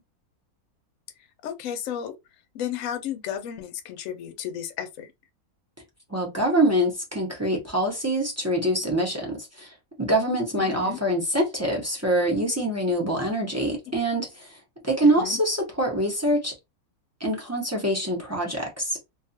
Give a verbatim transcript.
Okay, so then how do governments contribute to this effort? Well, governments can create policies to reduce emissions. Governments might Mm-hmm. offer incentives for using renewable energy, and they can Mm-hmm. also support research and conservation projects.